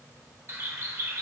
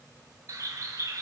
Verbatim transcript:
(no speech)